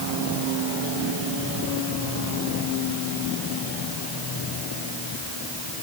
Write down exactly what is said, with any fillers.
(no speech)